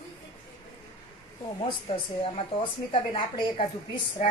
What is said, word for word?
તો મસ્ત છે. આમાં તો અસ્મિતાબેન આપણે એકાદું પીસ